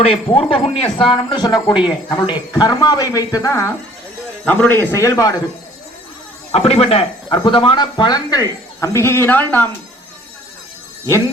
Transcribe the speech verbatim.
பூர்வ புண்ணிய ஸ்தானம்னு சொல்லக்கூடிய நம்மளுடைய கர்மாவை வைத்துதான் நம்மளுடைய செயல்பாடுகள். அப்படிப்பட்ட அற்புதமான பலன்கள் அம்பிகையினால் நாம் எந்த